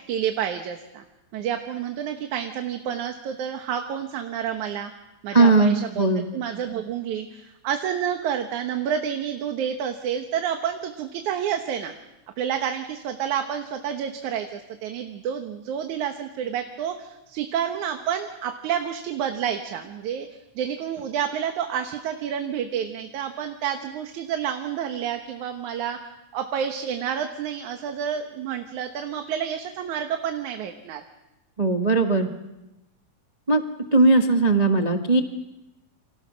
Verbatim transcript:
केले पाहिजे असतात. म्हणजे आपण म्हणतो ना, की काहींचा मीपणा असतो, तर हा कोण सांगणारा मला माझ्या हां, अपयशाबद्दल, हो. मी माझं बघून घेईल. असं न करता नम्रतेने तो देत असेल, तर आपण तो चुकीचाही असेना, आपल्याला कारण की स्वतःला आपण स्वतः जज करायचं असतं. त्याने दो जो दिला असेल फीडबॅक तो स्वीकारून आपण आपल्या गोष्टी बदलायच्या. म्हणजे जेणेकरून उद्या आपल्याला तो आशेचा किरण भेटेल. नाहीतर आपण त्याच गोष्टी जर लावून धरल्या किंवा मला अपयश येणारच नाही असं जर म्हटलं, तर मग आपल्याला यशाचा मार्ग पण नाही भेटणार. हो, बरोबर. मग तुम्ही असं सांगा मला, की